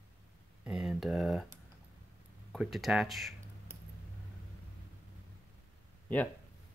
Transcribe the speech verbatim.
and uh, quick detach. Yeah.